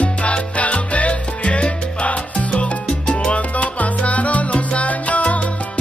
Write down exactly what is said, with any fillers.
(no speech)